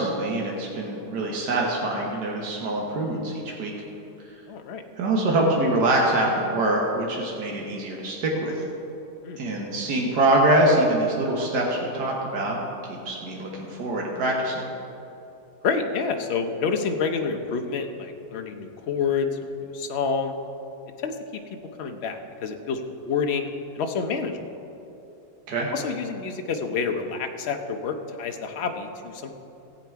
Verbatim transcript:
personally, and it's been really satisfying to notice small improvements each week. All right. It also helps me relax after work, which has made it easier to stick with. And seeing progress, even these little steps we talked about, keeps me looking forward to practicing. Great, yeah. So noticing regular improvement, like learning new chords or a new song, it tends to keep people coming back because it feels rewarding and also manageable. Okay. Also, using music as a way to relax after work ties the hobby to some